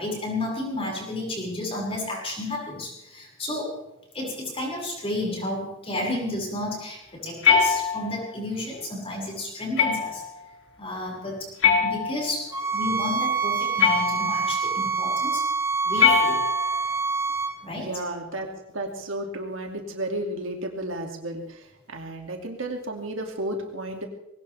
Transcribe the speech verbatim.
right? And nothing magically changes unless action happens. So it's it's kind of strange how caring does not protect us from that illusion. Sometimes it strengthens us. Uh, but because we want that perfect moment to match the importance we feel, right? Yeah, that's that's so true, and it's very relatable as well. And I can tell for me the fourth point